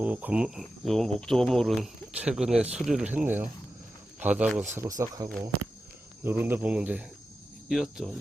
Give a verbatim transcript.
이 목조 건물은 최근에 수리를 했네요. 바닥은 새로 싹 하고, 요런 데 보면 이제 이었죠.